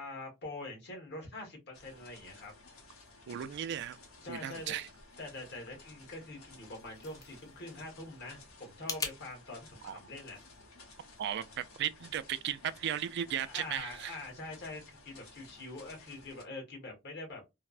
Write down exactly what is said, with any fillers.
อ่าโปรอย่างเช่นลด ห้าสิบเปอร์เซ็นต์ อะไรอย่างเงี้ยครับโอ้ลดงี้เลยครับใช่ใช่แต่แต่แต่แล้วกินก็คือกินอยู่ประมาณช่วงสี่ทุ่มครึ่งห้าทุ่มนะผมชอบไปฟาร์มตอนสงครามเล่นน่ะอ๋อแบบแบบรีบเดี๋ยวไปกินแป๊บเดียวรีบๆยัดใช่ไหมอ่าใช่ใช่กินแบบชิวๆก็คือคือแบบเออกินแบบไม่ได้แบบ